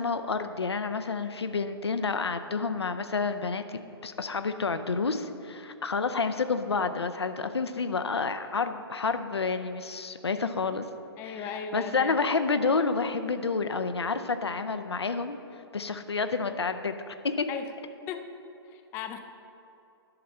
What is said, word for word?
سما وأرض. يعني أنا مثلا في بنتين لو قعدتهم مع مثلا بناتي بس أصحابي بتوع الدروس خلاص هيمسكوا في بعض، بس هتبقى في مصيبة، آه، حرب حرب يعني مش كويسة خالص. ايوه ايوه بس أنا فاهم. بحب دول وبحب دول، أو يعني عارفة أتعامل معاهم بالشخصيات المتعددة. ايوه. انا